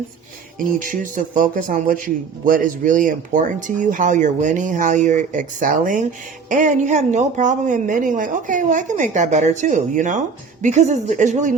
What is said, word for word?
and you choose to focus on what you what is really important to you, how you're winning, how you're excelling, and you have no problem admitting like, okay, well, I can make that better too, you know, because it's, it's really